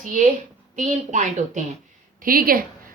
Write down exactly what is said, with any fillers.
ये तीन पॉइंट होते हैं, ठीक है।